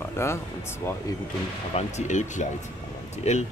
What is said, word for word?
Und zwar eben den Avanti L-Kleid. Avanti L